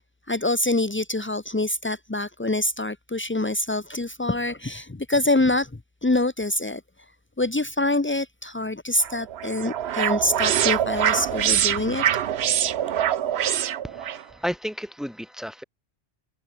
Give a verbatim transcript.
I'd also need you to help me step back when I start pushing myself too far because I'm not notice it. Would you find it hard to step in and stop me if I was overdoing it? I think it would be tough